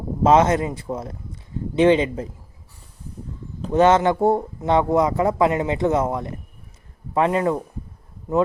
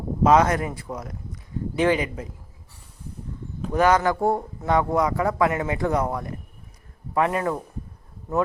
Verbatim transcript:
బాగా హరించుకోవాలి. Divided by, ఉదాహరణకు నాకు అక్కడ పన్నెండు మెట్లు కావాలి. పన్నెండు నూట